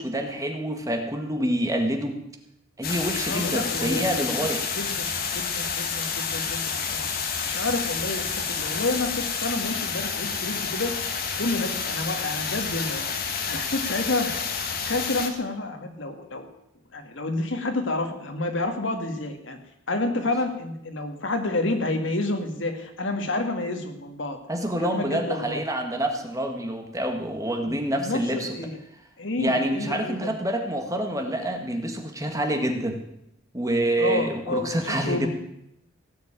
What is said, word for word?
وده الحلو فكله بيقلده. هي وحشه جدا، سيئه للغايه. مش عارف والله والله انا كنت فعلا ماشي امبارح في ستريت كده كل الناس انا انا بجد انا حسيت ساعتها تخيل كده مثلا انا عماد لو لو يعني لو ان في حد تعرفه هم بيعرفوا بعض ازاي؟ يعني عارف انت فعلا لو في حد غريب هيميزهم ازاي؟ انا مش عارف اميزهم من بعض. حاسس كلهم بجد حاليا عند نفس الراجل وبتاع وواخدين نفس اللبس وبتاع. يعني مش عارف انت خدت بالك مؤخرا ولا لا، بيلبسوا كوتشيات عاليه جدا وكروكسات عاليه جدا.